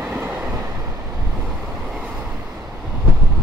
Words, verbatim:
(no speech)